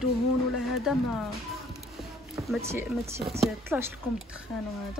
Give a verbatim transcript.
دهون ولا هذا ما ما تي... ما تيطلعش لكم الدخان وهذا.